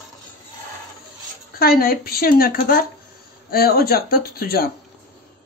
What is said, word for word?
Kaynayıp pişene kadar e, ocakta tutacağım.